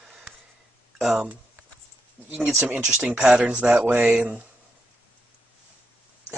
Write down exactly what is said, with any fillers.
Um, you can get some interesting patterns that way, and